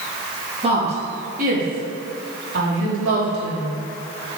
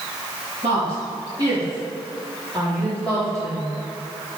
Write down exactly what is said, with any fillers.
Mount is, and his daughter.